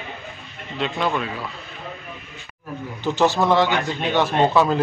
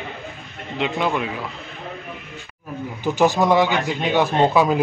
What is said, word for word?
देखना पड़ेगा। तो चश्मा लगा के देखने का मौका मिले